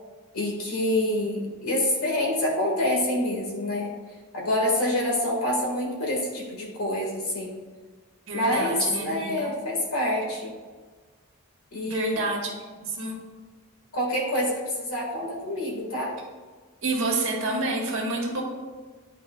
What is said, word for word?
e que esses perrengues acontecem mesmo, né? Agora essa geração passa muito por esse tipo de coisa, assim. Verdade, Mas, né, amiga? né, faz parte. E Verdade. Sim. qualquer coisa que precisar, conta comigo, tá? E você também, foi muito bom